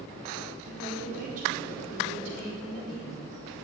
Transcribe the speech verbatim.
Thank you, Rachel. Over to you, Nadine.